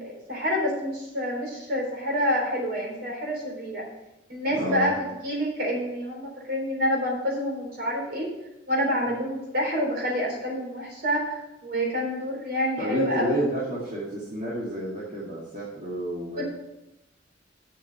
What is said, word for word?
ساحرة بس مش مش ساحرة حلوة، يعني ساحرة شريرة. الناس بقى اه. بتجيلي كأن هم فاكرين ان انا بنقذهم ومش عارف ايه، وانا بعمل لهم السحر وبخلي اشكالهم وحشة. وكان دور يعني طب حلو انت ليه قوي. داخله في في سيناريو زي ده كده، سحر و... كنت